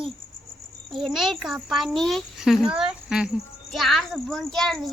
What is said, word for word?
ये नहीं का पानी और चार बोन क्या